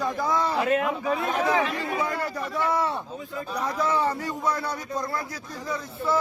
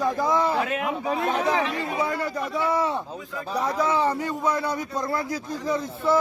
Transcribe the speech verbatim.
दादा अरे आम्ही उभा आहे ना दादा दादा आम्ही उभा आहे ना आम्ही परवानगी घेतली